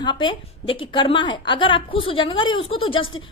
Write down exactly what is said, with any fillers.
यहाँ पे देखिए कर्मा है, अगर आप खुश हो जाएंगे, अरे उसको तो जस्ट